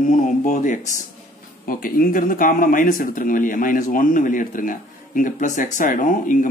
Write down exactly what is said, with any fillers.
மூணு ஒன்பது X. Okay, இங்க இருந்து காமனா மைனஸ் எடுத்துருங்க வெளியே, மைனஸ் ஒன்னு வெளியே எடுத்துருங்க. இங்க பிளஸ் எக்ஸ் ஆயிடும், இங்க